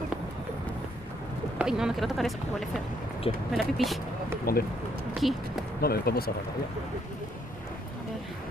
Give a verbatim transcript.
Ai, no, no quiero tocar eso, huele feo. ¿Qué? Me la pipí. ¿Dónde? Aquí. No, me pongo esa rata.